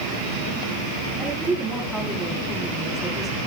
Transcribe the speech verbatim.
I agree the more power you give, it's like this